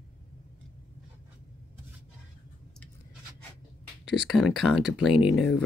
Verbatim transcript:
Just kind of contemplating over